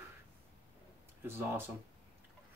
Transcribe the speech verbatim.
This is awesome.